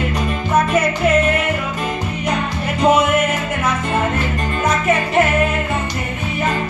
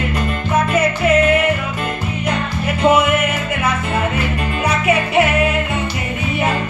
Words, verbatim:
la que pero quería el poder de Nazaret, la que pero quería